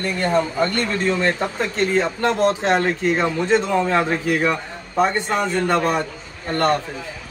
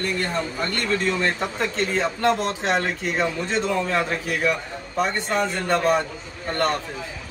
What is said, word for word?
मिलेंगे हम अगली वीडियो में। तब तक के लिए अपना बहुत ख्याल रखिएगा, मुझे दुआओं में याद रखिएगा। पाकिस्तान जिंदाबाद। अल्लाह हाफिज़।